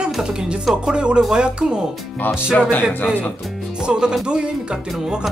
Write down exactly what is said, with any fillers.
調べた時に実はこれ俺和訳も調べてて、そうだからどういう意味かっていうのも分か